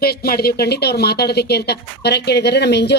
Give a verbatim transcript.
Request ಮಾಡಿದೀವಿ ಖಂಡಿತ ಅವ್ರು ಮಾತಾಡೋದಕ್ಕೆ ಅಂತ ಬರಕ್ಕೆ ಹೇಳಿದ್ದಾರೆ. ನಮ್ಮ ಎನ್ ಜಿ